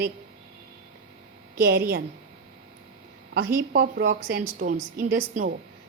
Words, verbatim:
carrion. A heap of rocks and stones in the snow.